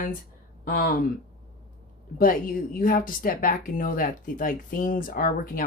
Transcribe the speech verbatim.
Um, but you, you have to step back and know that the, like things are working out